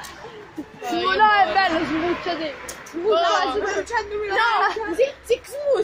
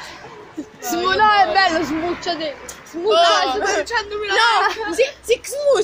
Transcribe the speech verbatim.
Simona è bello, smucciate. Smucciate, smucciandomi la like. Sì, sì, smuccia.